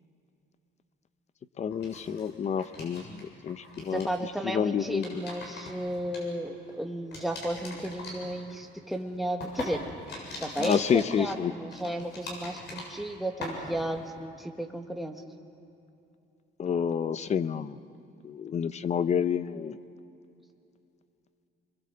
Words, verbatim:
Cepado não sei logo na África, temos que ir lá. Epá, mas também é muito giro, mas uh, já foge um bocadinho isso de caminhada. Quer dizer, também é ah, sim, caminhada, sim, sim. Mas já é uma coisa mais protegida, tem viados, não tipo com crianças. Uh, sim, não. Ainda por cima Algueria